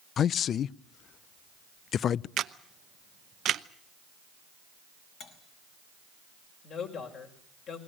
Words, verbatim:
I see. If I... No, daughter. Don't...